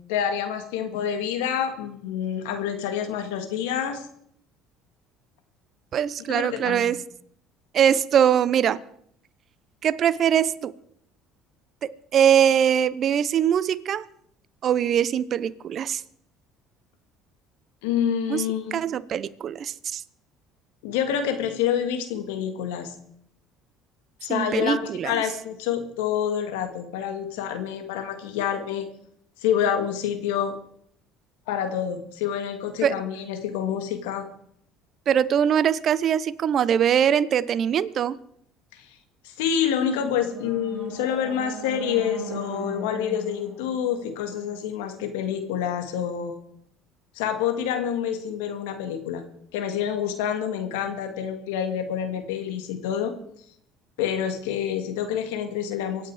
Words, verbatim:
Te daría más tiempo de vida, aprovecharías más los días. Pues claro, claro, es esto, mira, ¿qué prefieres tú? Te- eh, ¿vivir sin música o vivir sin películas? Mm, ¿Músicas o películas? yo creo que prefiero vivir sin películas. O Sin sea, yo la música la películas. escucho todo el rato, para ducharme, para maquillarme, si voy a algún sitio, para todo. Si voy en el coche Pe- también estoy con música. pero tú no eres casi así como de ver entretenimiento. Sí, lo único pues mm, suelo ver más series o igual vídeos de YouTube y cosas así más que películas o... O sea, puedo tirarme un mes sin ver una película, que me siguen gustando, me encanta tener un día ahí de ponerme pelis y todo, pero es que si tengo que elegir entre eso y la música...